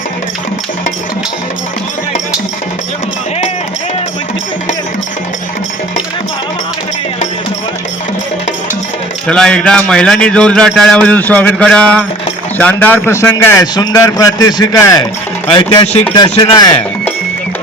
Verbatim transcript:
चला एकदा महिलांनी जोरदार टाळ्या वाजवून स्वागत करा. शानदार प्रसंग आहे, सुंदर प्रात्यक्षिक आहे, ऐतिहासिक दर्शन आहे.